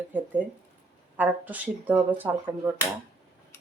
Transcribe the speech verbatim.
খেতে। আর একটু সিদ্ধ হবে চাল কুমড়োটা।